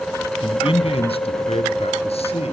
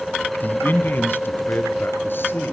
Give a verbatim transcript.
The Indians declared that the sea